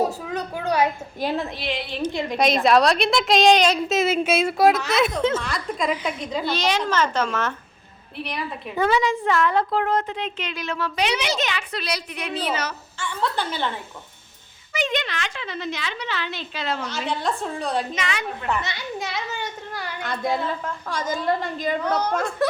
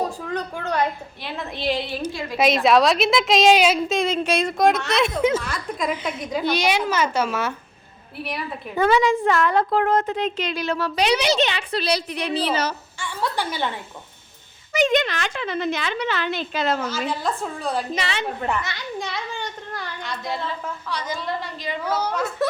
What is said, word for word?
ಸುಳ್ಳು ಕೊಡು ಆಯ್ತು. ಏನದ ಹೆಂಗ್ ಕೇಳ್ಬೇಕು ಕೈ ಅವಾಗಿಂದ ಕೈ ಹೆಂಗ್ತಿದ್ ಕೈ ಕೊಡ್ತೆ ಮಾತು ಕರೆಕ್ಟ್ ಆಗಿದ್ರೆ ಏನ್ ಮಾತಮ್ಮ ನೀನೇನಂತ ಕೇಳಿ ಅಮ್ಮ ನಾನು ಸಾಲ ಕೊಡುವತ್ತೇ ಕೇಳಿಲ್ಲಮ್ಮ. ಬೇಲ್ ಬೇಲ್ಗೆ ಯಾಕೆ ಸುಳ್ಳು ಹೇಳ್ತಿದ್ಯಾ ನೀನು? ಮತ್ತೆ ನನ್ನ ಮೇಲೆ ಹಣ ಇಕ್ಕೋ. ಇದೇನು ಆಟ? ನಾನು ಯಾರ ಮೇಲೆ ಹಣ ಇಕ್ಕಲ್ಲ ಮಮ್ಮಿ. ಅದೆಲ್ಲ ಸುಳ್ಳು. ನಾನು ನಾನು ಯಾರ ಮೇಲೆ ಹತ್ರನೂ ಹಣ ಅದೆಲ್ಲ ಅದೆಲ್ಲ ನಂಗೆ ಹೇಳ್ಬಿಡಪ್ಪ.